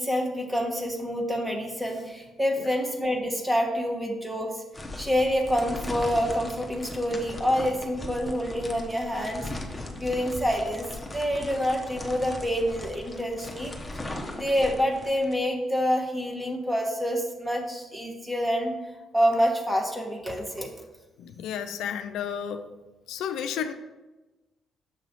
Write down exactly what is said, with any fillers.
Itself becomes a smoother medicine. Your friends may distract you with jokes, share a comfort, comforting story, or a simple holding on your hands during silence. They do not remove the pain intensely, they, but they make the healing process much easier and uh, much faster, we can say. Yes, and uh, so we should